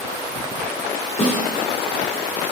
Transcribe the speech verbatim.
(no speech)